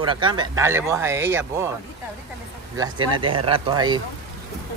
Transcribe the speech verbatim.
Huracán, dale vos a ella, vos. Ahorita, ahorita le saco. Las tienes de hace ratos ahí.